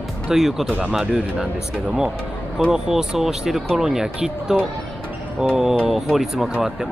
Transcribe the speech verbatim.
ということがまあルールなんですけども、この放送をしている頃にはきっと法律も変わって、